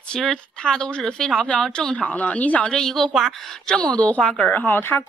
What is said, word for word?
其实它都是非常非常正常的。你想这一个花这么多花根儿哈，它